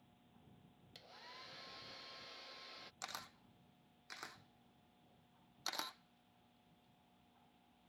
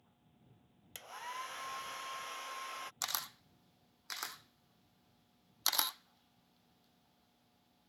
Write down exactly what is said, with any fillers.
(no speech)